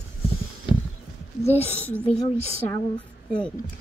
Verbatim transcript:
this very sour thing.